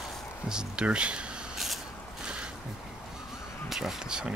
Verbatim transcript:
This is dirt. Drop this honey.